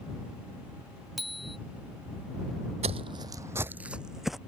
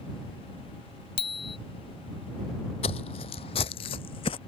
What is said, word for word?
(no speech)